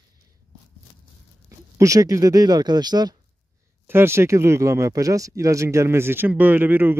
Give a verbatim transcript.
Bu şekilde değil arkadaşlar. Ters şekilde uygulama yapacağız. İlacın gelmesi için böyle bir uygulama.